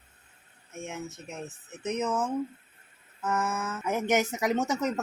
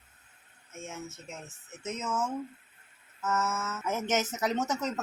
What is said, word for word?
Ayan siya guys. Ito yung, uh, ayan guys, nakalimutan ko yung